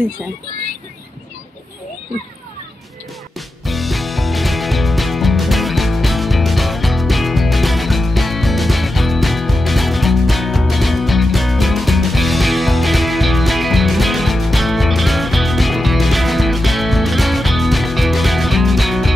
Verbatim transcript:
(no speech)